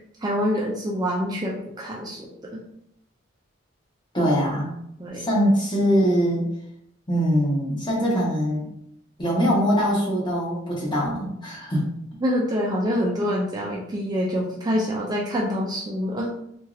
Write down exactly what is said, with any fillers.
台湾人是完全不看书的。对啊，对，甚至嗯，甚至可能有没有摸到书都不知道呢。对，好像很多人这样一毕业就不太想要再看到书了。